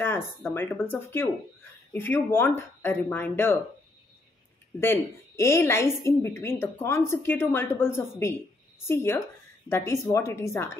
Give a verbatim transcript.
as the multiples of Q. If you want a reminder, then A lies in between the consecutive multiples of B. See here, that is what it is.